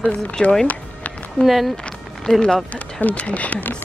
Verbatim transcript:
of Join, and then they love Temptations.